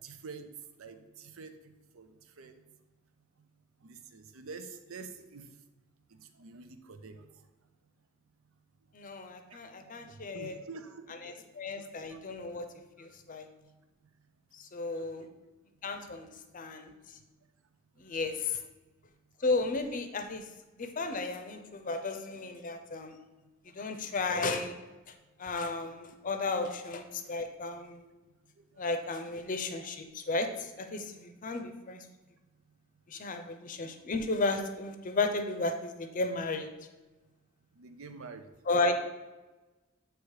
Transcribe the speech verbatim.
different, like different people from different listings. So let's let's see if it will really connect. No, I can't. I can't share an experience that you don't know what it feels like. So you can't understand. Yes. So maybe at least the fact that you're an introvert doesn't mean that um you don't try um other options like um like um relationships, right? At least if you can't be friends with people, you should have a relationship. Introverts, introverted people at least they get married. They get married. Or I,